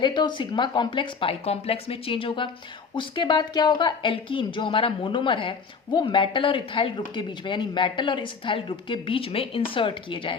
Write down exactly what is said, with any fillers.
पहले तो sigma complex पाई complex में चेंज होगा, उसके बाद क्या होगा, एल्कीन जो हमारा मोनोमर है वो मेटल और इथाइल ग्रुप के बीच में यानी मेटल और इथाइल ग्रुप के बीच में इंसर्ट किए जाएंगे।